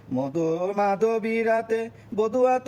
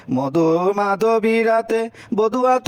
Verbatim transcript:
মধু মাধবী রাতে বধুয়া